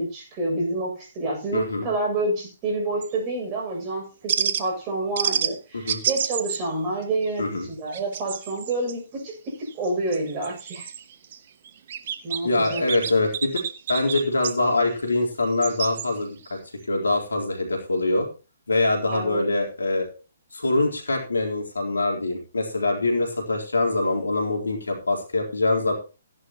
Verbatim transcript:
çıkıyor bizim ofiste. Ya Hı sizinki hı. kadar böyle ciddi bir boyutta değildi ama can sıkıcı bir patron vardı. Hı hı. Ya çalışanlar, ya Hı hı. yöneticiler, ya patron. Böyle bir gıcık bir tip oluyor illaki. Ne Ya yapacak? evet evet. Bir de bence biraz daha aykırı insanlar daha fazla dikkat çekiyor, daha fazla hedef oluyor. Veya daha Evet. böyle e, sorun çıkartmayan insanlar diyeyim. Mesela birine sataşacağın zaman, ona mobbing yap, baskı yapacağın zaman